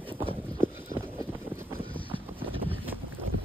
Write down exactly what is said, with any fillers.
(no speech)